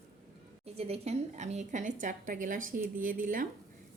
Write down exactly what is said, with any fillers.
এই যে দেখেন আমি এখানে চারটা গ্লাসই দিয়ে দিলাম।